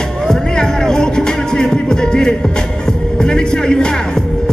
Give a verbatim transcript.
For me, I had a whole community of people that did it. And let me tell you how.